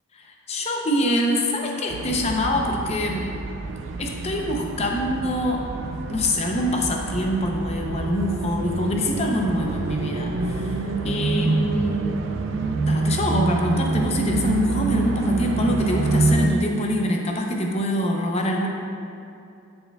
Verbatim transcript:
Yo bien, ¿sabes qué te llamaba? Porque estoy buscando, no sé, algún pasatiempo nuevo, algún hobby, como que necesito algo nuevo en mi vida. Y nada, te llamo como para preguntarte vos si tenés algún hobby, algún pasatiempo, algo que te guste hacer en tu tiempo libre. Capaz que te puedo robar algo.